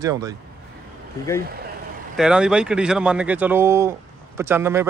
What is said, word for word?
ਆਉਂਦਾ ਜੀ। ਠੀਕ ਹੈ ਜੀ। ਟਾਇਰਾਂ ਦੀ ਬਾਈ ਕੰਡੀਸ਼ਨ ਮੰਨ ਕੇ ਚਲੋ ਪਚਾਨਵੇਂ